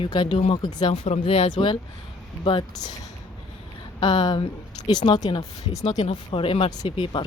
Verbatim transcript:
You can do mock exam from there as well, but um, it's not enough. It's not enough for M R C P part